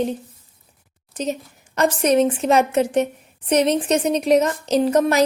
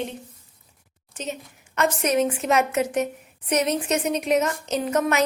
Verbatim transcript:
ठीक है। अब सेविंग्स की बात करते हैं। सेविंग्स कैसे निकलेगा, इनकम माइनस